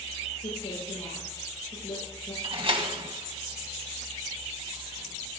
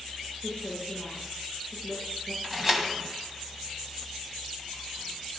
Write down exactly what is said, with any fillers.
Tutto lo finale, tutto lo